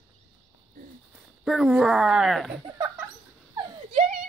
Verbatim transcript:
Big rat!